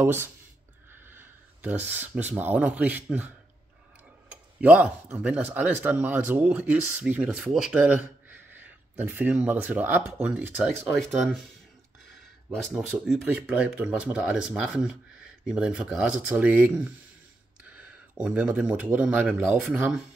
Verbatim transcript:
aus. Das müssen wir auch noch richten. Ja, und wenn das alles dann mal so ist, wie ich mir das vorstelle, dann filmen wir das wieder ab und ich zeige es euch dann, was noch so übrig bleibt und was wir da alles machen, wie wir den Vergaser zerlegen und wenn wir den Motor dann mal beim Laufen haben.